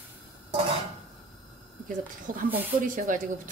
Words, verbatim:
그래서 푹 한번 끓이셔가지고